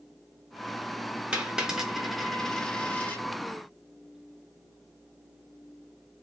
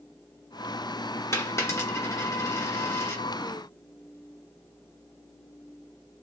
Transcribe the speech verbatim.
(no speech)